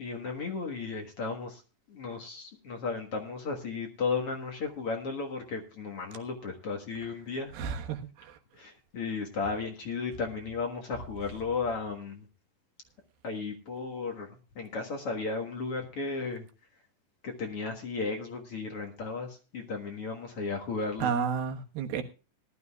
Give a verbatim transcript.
y un amigo y ahí estábamos, nos, nos aventamos así toda una noche jugándolo porque pues nomás nos lo prestó así un día y estaba bien chido y también íbamos a jugarlo a, ahí por, en casas había un lugar que, que tenía así Xbox y rentabas y también íbamos allá a jugarlo. Ah, ok.